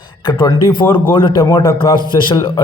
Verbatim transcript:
ఇక twenty four gold టమాటా crop special